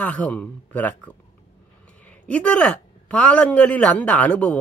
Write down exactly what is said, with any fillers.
பிறக்கும். இதர பாலங்களில் அந்த அனுபவம்